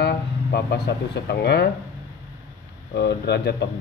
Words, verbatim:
Papa satu setengah, eh, derajat